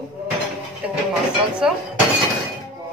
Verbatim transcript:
Это масло.